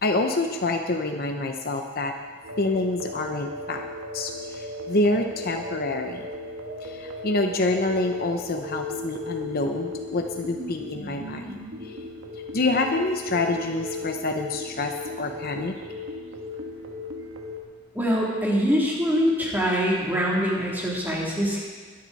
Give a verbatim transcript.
I also try to remind myself that feelings aren't facts, they're temporary. You know, journaling also helps me unload what's looping in my mind. Do you have any strategies for sudden stress or panic? Well, I usually try grounding exercises